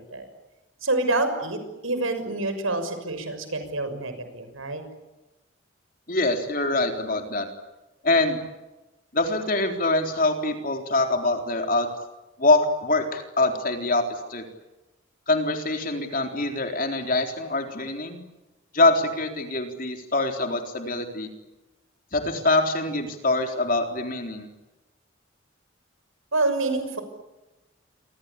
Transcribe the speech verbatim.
So without it, even neutral situations can feel negative, right? Yes, you're right about that. And the filter influenced how people talk about their out walk work outside the office too. Conversation become either energizing or draining. Job security gives the stories about stability. Satisfaction gives stories about the meaning. Well, meaningful.